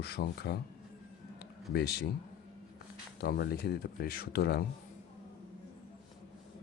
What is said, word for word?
সংখ্যা বেশি, তো আমরা লিখে দিতে পারি সুতরাং